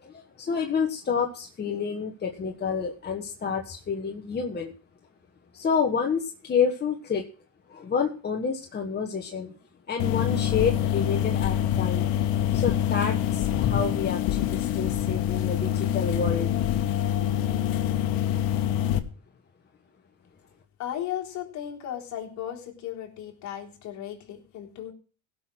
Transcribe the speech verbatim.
So it will stops feeling technical and starts feeling human. So one careful click, one honest conversation, and one shared limited at time. So that's how we actually stay safe in the digital world. I also think uh, cybersecurity ties directly into